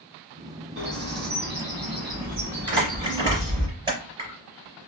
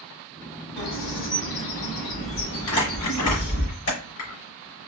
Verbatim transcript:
(no speech)